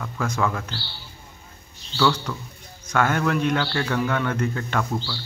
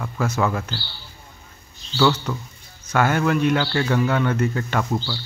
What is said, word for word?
आपका स्वागत है। दोस्तों, साहेबगंज जिला के गंगा नदी के टापू पर